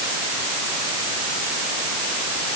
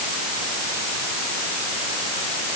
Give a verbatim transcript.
(no speech)